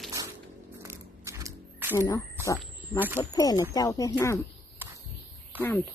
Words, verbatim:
เนี่ยเนาะก็มาทดเพิ่มนะเจ้าเพื่อน้ำน้ำ